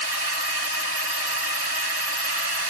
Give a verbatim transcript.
(no speech)